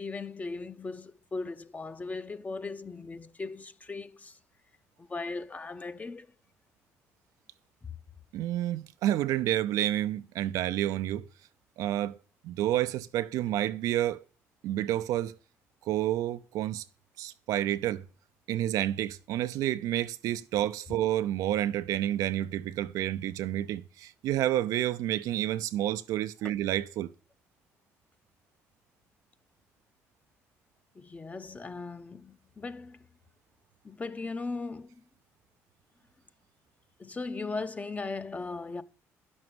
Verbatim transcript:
even claiming full, full responsibility for his mischief streaks while I'm at it. Mm, I wouldn't dare blame him entirely on you, uh, though I suspect you might be a bit of a co-conspirator in his antics. Honestly, it makes these talks for more entertaining than your typical parent-teacher meeting. You have a way of making even small stories feel delightful. Yes, um, but but you know, so you are saying I uh, yeah.